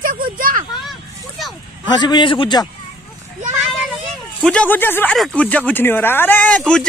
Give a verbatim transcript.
कूद जा। हाँ से से कूद जा कूद जा कूद जा। अरे कूद जा, कुछ नहीं हो रहा। अरे कूद